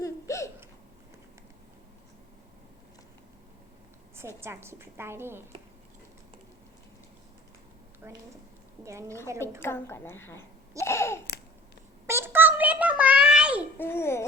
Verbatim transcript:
เสร็จจากคลิปได้นี่วันนี้เดี๋ยวนี้จะลงกล้องก่อนนะคะปิดกล้องเล่นทำไม